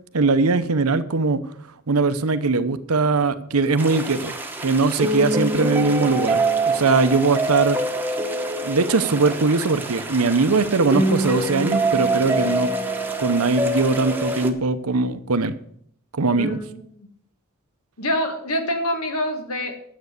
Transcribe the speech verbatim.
en la vida en general como una persona que le gusta, que es muy inquieto, que no se queda siempre en el mismo lugar. O sea, yo puedo estar... De hecho, es súper curioso porque mi amigo este lo conozco hace doce años, pero creo que no con nadie llevo tanto tiempo como con él, como amigos. Yo, yo tengo amigos de